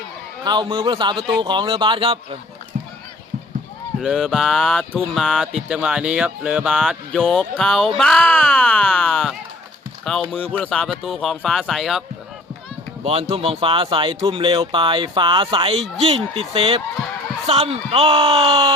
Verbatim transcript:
เข้ามือผู้รักษาประตูของเลอบาสครับเลอบาสทุ่มมาติดจังหวะนี้ครับเลอบาสโยกเข้าบ้าเข้ามือผู้รักษาประตูของฟ้าใสครับบอลทุ่มของฟ้าใสทุ่มเร็วไปฟ้าใสยิงติดเซฟซ้ำอ๋อ